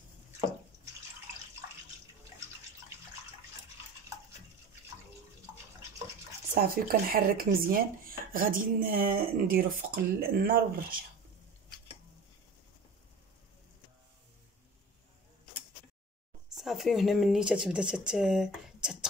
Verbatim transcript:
صافي وكنحرك مزيان. غادي نديرو فوق النار ونرجعو. صافي وهنا مني تتبدا تت